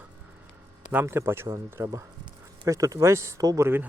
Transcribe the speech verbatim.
Нам тим паче не треба. Ось тут весь стовбур він